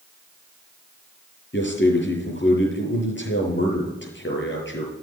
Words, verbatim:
Yes, David, he concluded, it would entail murder to carry out your